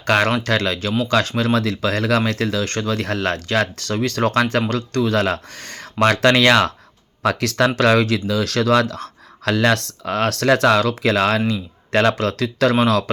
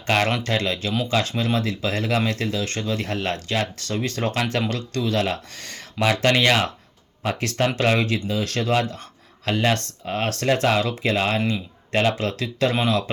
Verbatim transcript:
कारण ठरलं. जम्मू काश्मीरमधील पहलगाम येथील दहशतवादी हल्ला, ज्यात सव्वीस लोकांचा मृत्यू झाला. भारताने या पाकिस्तान प्रायोजित दहशतवाद हल्ल्यास असल्याचा आरोप केला आणि त्याला प्रत्युत्तर म्हणून